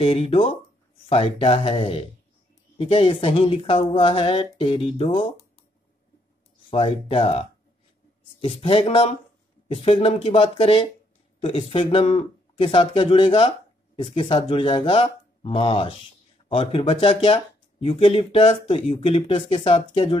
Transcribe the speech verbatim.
Pteridophyta है। ठीक है, ये सही लिखा हुआ है टेरिडोफाइटा। स्फेग्नम, स्फेग्नम की बात करें तो स्फेग्नम के साथ क्या जुड़ेगा, इसके साथ जुड़ जाएगा मार्श। और फिर बचा क्या, यूकेलिप्टस, तो यूकेलिप्टस के साथ क्या जुड़े